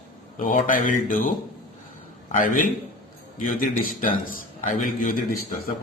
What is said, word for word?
So what I will do, I will give the distance. I will give the distance.